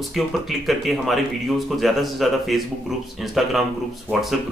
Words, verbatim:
उसके ऊपर क्लिक करके हमारे वीडियोस को ज्यादा से ज्यादा Facebook groups, Instagram groups, WhatsApp